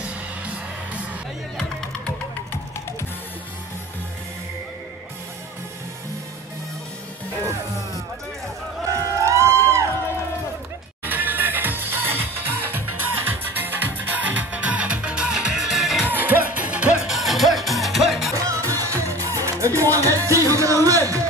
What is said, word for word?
Everyone, let's see who's gonna win.